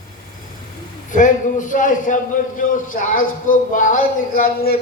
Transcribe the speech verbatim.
फिर दूसरा शब्द जो सांस को बाहर निकालने